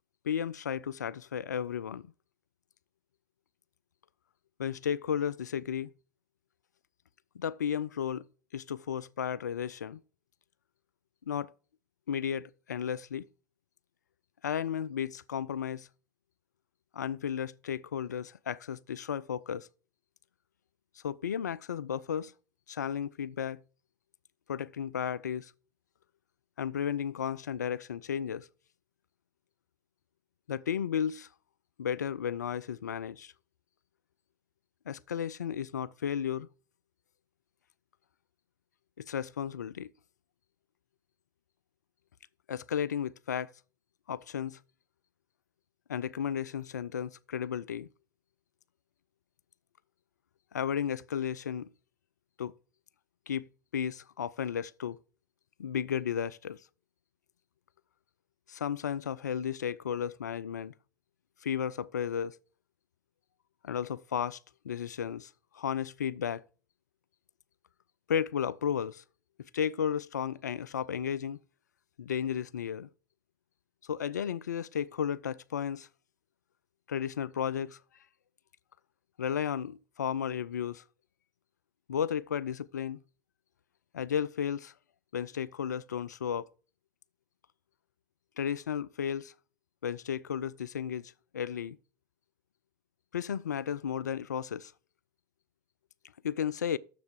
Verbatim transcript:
P Ms try to satisfy everyone. When stakeholders disagree, the P M's role is to force prioritization, not mediate endlessly. Alignment beats compromise. Unfiltered stakeholders access destroy focus. So P M access buffers, channeling feedback, protecting priorities, and preventing constant direction changes. The team builds better when noise is managed. Escalation is not failure, it's responsibility. Escalating with facts, options, and recommendations strengthens credibility. Avoiding escalation to keep peace often leads to bigger disasters. Some signs of healthy stakeholders management, fewer surprises, and also fast decisions, honest feedback, predictable approvals. If stakeholders strong, eh, stop engaging, danger is near. So agile increases stakeholder touch points. Traditional projects rely on formal reviews. Both require discipline. Agile fails when stakeholders don't show up. Traditional fails when stakeholders disengage early. Presence matters more than process. You can say